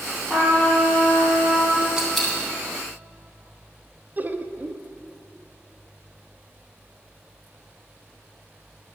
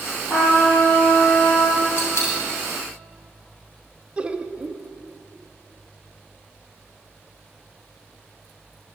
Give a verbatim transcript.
(no speech)